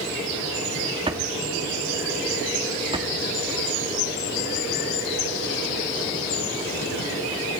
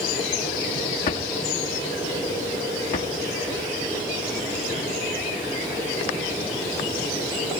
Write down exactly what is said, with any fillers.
(no speech)